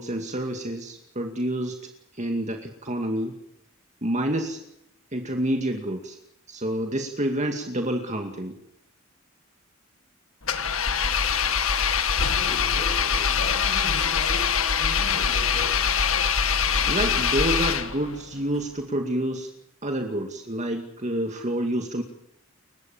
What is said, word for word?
and services produced in the economy minus intermediate goods. So this prevents double counting. Like those are goods used to produce other goods, like uh, flour used to